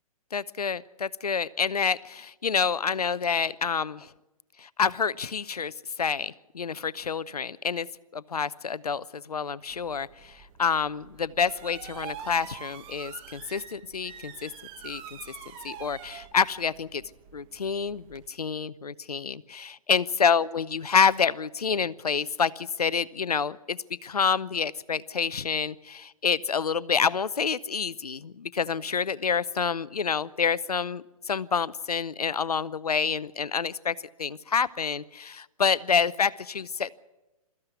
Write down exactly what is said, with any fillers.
That's good. That's good. And that, you know, I know that um, I've heard teachers say, you know, for children, and this applies to adults as well, I'm sure. Um, the best way to run a classroom is consistency, consistency, consistency, or actually, I think it's routine, routine, routine. And so when you have that routine in place, like you said, it, you know, it's become the expectation. It's a little bit, I won't say it's easy because I'm sure that there are some, you know, there are some some bumps in, in along the way, and, and unexpected things happen. But the fact that you set